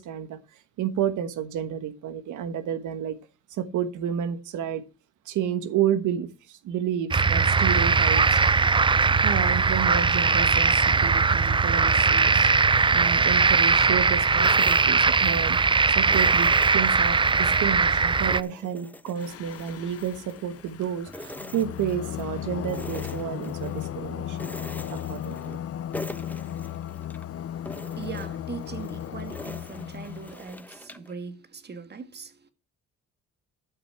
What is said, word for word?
understand the importance of gender equality, and other than like support women's right, change old beliefs beliefs and stereotypes, and promote gender sensitivity policies, and encourage shared responsibilities at home, support victims of discrimination, provide help, counseling, and legal support to those who face uh, gender-based violence or discrimination, according to me. Yeah, teaching equality from childhood helps break stereotypes.